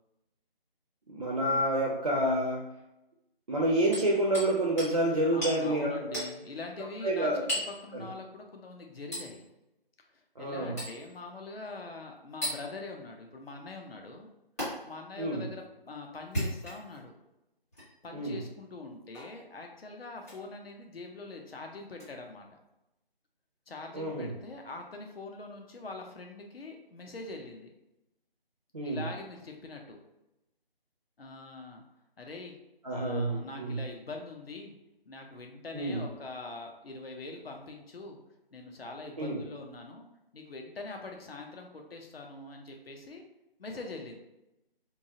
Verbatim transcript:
మన యొక్క మనం ఏం చేయకుండా గూడా కొన్ని కొన్ని సార్లు జరుగుతాయని మీరు అవునండి. ఇలాంటివి నా చుట్టుపక్కలున్న వాళ్ళకి కూడా కొంతమందికి జరిగాయి. ఎలా ఆ! అంటే మామూలుగా మా బ్రదరే ఉన్నాడు. ఇప్పుడు మా అన్నయ్య ఉన్నాడు. మా అన్నయ్య ఒక హ్మ్. దగ్గర ఆహ్, పని చేస్తా ఉన్నాడు. పని హ్మ్. చేసుకుంటూ ఉంటే యాక్చువల్‌గా ఆ ఫోన్ అనేది జేబులో లేదు. ఛార్జింగ్ పెట్టాడన్నమాట. ఛార్జింగ్ హ్మ్. పెడితే అతని ఫోన్‌లో నుంచి వాళ్ళ ఫ్రెండ్‌కి మెసేజ్ ఎళ్ళింది. హ్మ్. ఇలాగే మీరు చెప్పినట్టు. ఆహ్, "అరేయ్! ఆహా! ఆహ్, నాకిలా హ్మ్. ఇబ్బందుంది. నాకు వెంటనే హ్మ్. ఒక ఇరవై వేలు పంపించు. నేను చాలా హ్మ్. ఇబ్బందుల్లో ఉన్నాను. నీకు వెంటనే అప్పటికి సాయంత్రం కొట్టేస్తాను" అని చెప్పేసి మెసేజ్ ఎళ్ళింది.